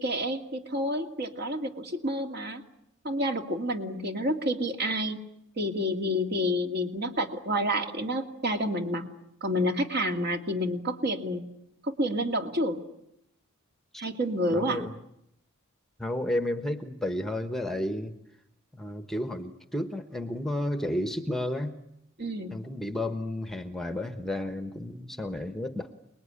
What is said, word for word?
kệ thì thôi, việc đó là việc của shipper mà, không giao được của mình thì nó rất ca pê i, thì thì thì thì, thì nó phải gọi lại để nó giao cho mình mà. Còn mình là khách hàng mà thì mình có quyền có quyền linh động chứ. Hay thương người quá à. Không, em em thấy cũng tùy thôi, với lại uh, kiểu hồi trước á, em cũng có chạy shipper á, ừ. em cũng bị bơm hàng ngoài bởi thành ra em cũng sau này em cũng ít đặt.